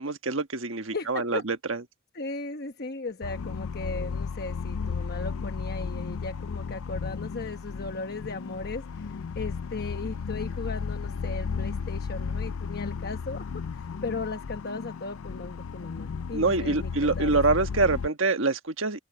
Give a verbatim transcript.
qué es lo que significaban las letras. Sí, sí, sí, o sea, como que, no sé, si tu mamá lo ponía y ella como que acordándose de sus dolores de amores, este, y tú ahí jugando, no sé, el PlayStation, ¿no? Y tú ni al caso, pero las cantabas a todo pulmón con tu mamá, y No, y y y lo y lo y lo raro es que de repente la escuchas